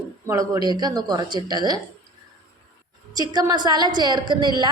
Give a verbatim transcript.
മുളക് പൊടിയൊക്കെ ഒന്ന് കുറച്ചിട്ടത്. ചിക്കൻ മസാല ചേർക്കുന്നില്ല.